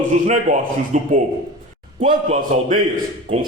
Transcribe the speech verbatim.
os negócios do povo. Quanto às aldeias, com